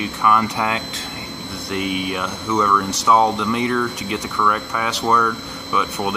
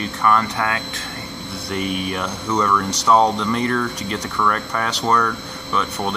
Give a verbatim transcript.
contact the uh, whoever installed the meter to get the correct password, but for